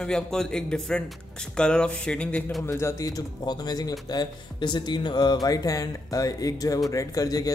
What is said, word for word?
भी आपको एक डिफरेंट कलर ऑफ शेडिंग देखने को मिल जाती है जो बहुत अमेजिंग लगता है। जैसे तीन वाइट हैंड, एक जो है वो रेड कर दिया गया